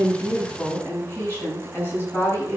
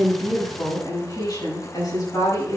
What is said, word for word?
beautiful and patient as his body